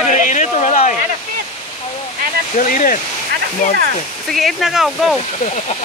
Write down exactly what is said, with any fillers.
Sige, eat it or wala eh? Still eat it. Monster. Sige, eat na ka. Go.